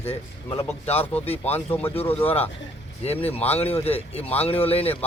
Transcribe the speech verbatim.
છે. લગભગ ચારસોથી પાંચસો મજૂરો દ્વારા જે એમની માંગણીઓ છે એ માંગણીઓ લઈને